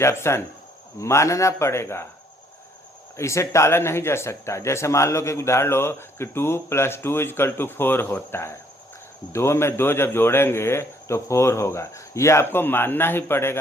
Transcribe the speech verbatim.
Option मानना पड़ेगा, इसे टाला नहीं जा सकता। जैसे मान लो कि उदाहरण लो कि two plus two is equal to four होता है, दो में दो जब जोड़ेंगे तो फोर होगा, ये आपको मानना ही पड़ेगा।